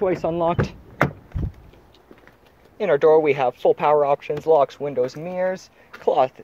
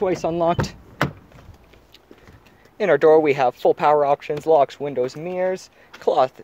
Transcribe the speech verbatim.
Twice unlocked. In our door we have full power options, locks, windows, mirrors, cloth